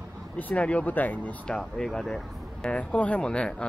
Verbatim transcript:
シナリオを舞台にした映画で、えー、この辺もね、あ